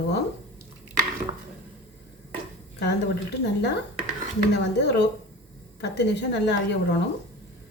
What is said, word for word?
கலந்து விட்டுட்டு நல்லா மீனை வந்து ஒரு பத்து நிமிஷம் நல்லா அழிய விடணும்.